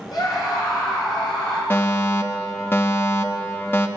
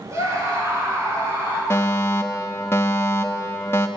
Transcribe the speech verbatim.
(no speech)